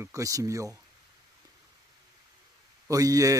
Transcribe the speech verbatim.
것이며 의의